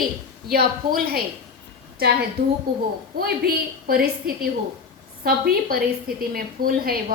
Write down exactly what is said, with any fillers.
या फूल है, चाहे धूप हो, कोई भी परिस्थिति हो, सभी परिस्थिति में फूल है